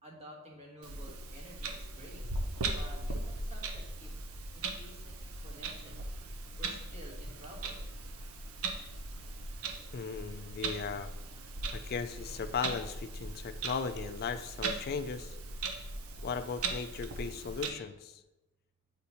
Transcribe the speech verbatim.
Adopting renewable energy is great, but consumption keeps increasing exponentially. We're still in trouble. Mm, the, uh, I guess it's a balance between technology and lifestyle changes. What about nature-based solutions?